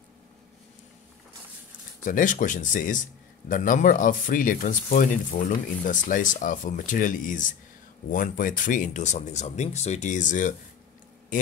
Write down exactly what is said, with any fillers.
The next question says, the number of free electrons per unit volume in the slice of material is one point three into something something. So it is uh,